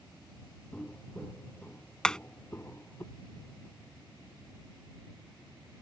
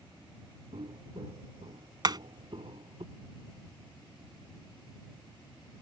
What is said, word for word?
(no speech)